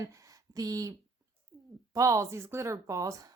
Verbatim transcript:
the balls, these glitter balls,